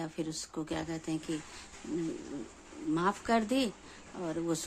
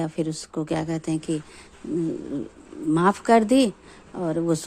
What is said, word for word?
फिर उसको क्या कहते हैं कि माफ़ कर दी और वो